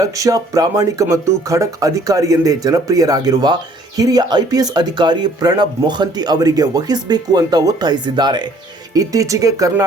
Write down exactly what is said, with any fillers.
ದಕ್ಷ, ಪ್ರಾಮಾಣಿಕ ಮತ್ತು ಖಡಕ್ ಅಧಿಕಾರಿ ಎಂದೇ ಜನಪ್ರಿಯರಾಗಿರುವ ಹಿರಿಯ ಐಪಿಎಸ್ ಅಧಿಕಾರಿ ಪ್ರಣಬ್ ಮೊಹಂತಿ ಅವರಿಗೆ ವಹಿಸಬೇಕು ಅಂತ ಒತ್ತಾಯಿಸಿದ್ದಾರೆ. ಇತ್ತೀಚೆಗೆ ಕರ್ನಾಟಕ